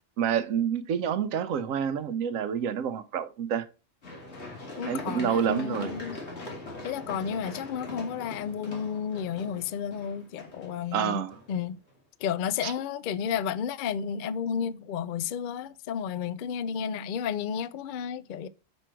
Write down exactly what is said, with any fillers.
Mà, ừm, cái nhóm cá hồi hoang đó hình như là bây giờ nó còn hoạt động không ta? Cũng Thấy cũng còn lâu lắm mà rồi. ý là còn nhưng mà chắc nó không có ra album nhiều như hồi xưa thôi, kiểu, ờm, Ờ. ừm, kiểu, nó sẽ, kiểu như là, vẫn là album như của hồi xưa á, xong rồi mình cứ nghe đi nghe lại nhưng mà nhìn nghe cũng hay, kiểu vậy.